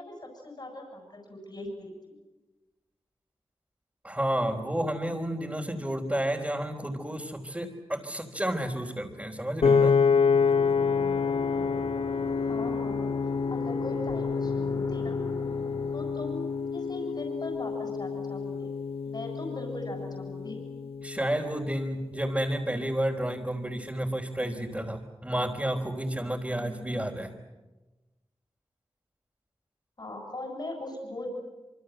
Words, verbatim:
में सबसे ज़्यादा ताकत होती है हित की। हाँ, वो हमें उन दिनों से जोड़ता है जहाँ हम खुद को सबसे अ, सच्चा महसूस करते हैं, समझ रहे हो ना? हाँ, हाँ, अगर कोई प्राइवेसी होती ना, तो तुम किस एक दिन पर वापस जाना चाहोगे? मैं तो बिल्कुल जाना चाहूँगी। शायद वो दिन जब मैंने पहली बार ड्राइंग कंपटीशन में फर्स्ट प्राइज़ जीता था। माँ की आँखों की चमक ये आज भी याद है। हाँ, और मैं उस वो